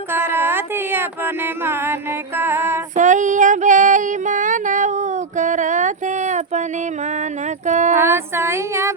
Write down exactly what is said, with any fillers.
करथी अपने मन का सैया बेईमान ऊ करथे अपने मन का सैया